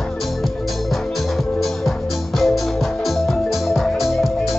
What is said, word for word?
(no speech)